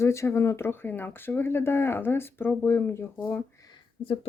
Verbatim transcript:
Зазвичай воно трохи інакше виглядає, але спробуємо його записати.